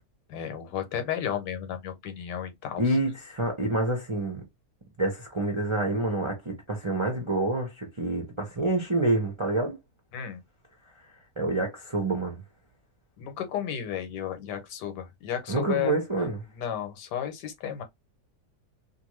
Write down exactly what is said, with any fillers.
É, o voto é melhor mesmo, na minha opinião e tal. E, fa- e mais assim, dessas comidas aí, mano, aqui, tipo assim, eu mais gosto, que, tipo assim, enche mesmo, tá ligado? Hum, É o yakisoba, mano. nunca comi, velho, yakisoba. Nunca Yakisoba, comi isso, é- mano. não, só esse sistema.